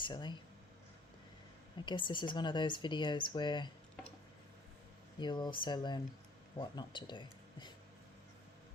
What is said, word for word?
Silly. I guess this is one of those videos where you'll also learn what not to do.